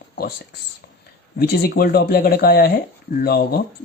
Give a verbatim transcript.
cos x which is equal to आपल्याकडे काय आहे लॉग ऑफ